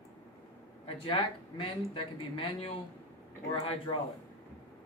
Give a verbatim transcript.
a jack man that can be manual or a hydraulic.